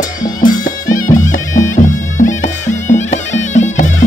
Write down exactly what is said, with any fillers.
(no speech)